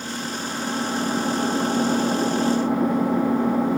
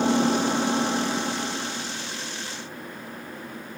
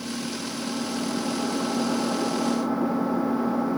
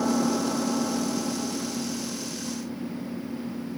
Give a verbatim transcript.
(no speech)